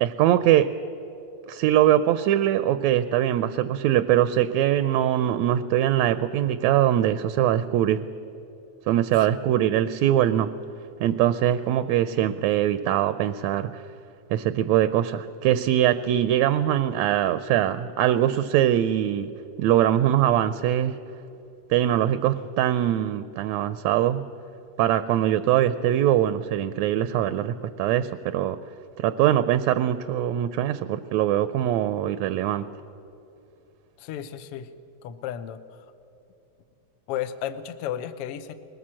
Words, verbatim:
Es como que si lo veo posible, ok, está bien, va a ser posible, pero sé que no, no, no estoy en la época indicada donde eso se va a descubrir, donde se va a descubrir el sí o el no. Entonces es como que siempre he evitado pensar ese tipo de cosas. Que si aquí llegamos a, a o sea, algo sucede y logramos unos avances tecnológicos tan, tan avanzados para cuando yo todavía esté vivo, bueno, sería increíble saber la respuesta de eso, pero trato de no pensar mucho, mucho en eso porque lo veo como irrelevante. Sí, sí, sí, comprendo. Pues hay muchas teorías que dicen